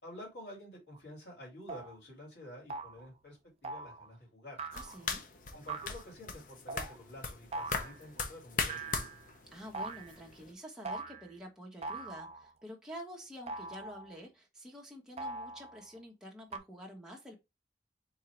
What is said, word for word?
Hablar con alguien de confianza ayuda a reducir la ansiedad y poner en perspectiva las ganas de jugar. ¿Ah, sí? Compartir lo que sientes fortalece los lazos y facilita encontrar un buen equilibrio. Ah, bueno, me tranquiliza saber que pedir apoyo ayuda, pero ¿qué hago si, aunque ya lo hablé, sigo sintiendo mucha presión interna por jugar más del